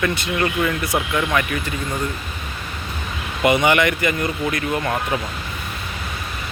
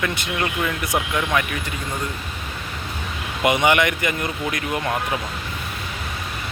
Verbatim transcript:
പെൻഷനുകൾക്ക് വേണ്ടി സർക്കാർ മാറ്റിവെച്ചിരിക്കുന്നത് പതിനാലായിരത്തി അഞ്ഞൂറ് കോടി രൂപ മാത്രമാണ്.